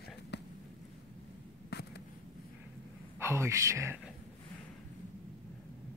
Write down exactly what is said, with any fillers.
Holy shit.